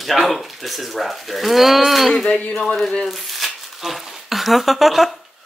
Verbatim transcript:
No, this is wrapped very well. Mm. That you know what it is.